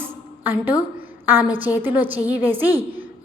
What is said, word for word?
అంటూ ఆమె చేతిలో చెయ్యి వేసి